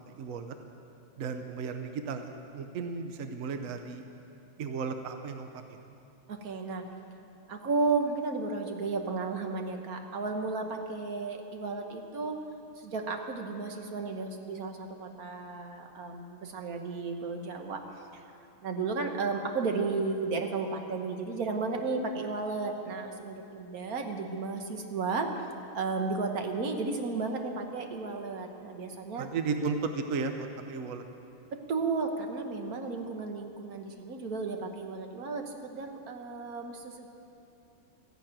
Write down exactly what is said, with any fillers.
e-wallet dan pembayaran digital. Mungkin bisa dimulai dari e-wallet apa yang kamu pakai? Oke, nah aku mungkin ada beberapa juga ya pengalaman ya Kak. Awal mula pakai e-wallet itu sejak aku jadi mahasiswa nih dan di salah satu kota em, besar ya di Pulau Jawa. Nah dulu kan em, aku dari daerah kabupaten nih, jadi jarang banget nih pakai e-wallet. Nah semenjak pindah dan jadi mahasiswa em, di kota ini, jadi sering banget nih pakai e-wallet. Nah biasanya Berarti dituntut gitu ya buat pakai e-wallet? betul, karena memang lingkungan-lingkungan di sini juga udah pakai e-wallet e-wallet sekedar em,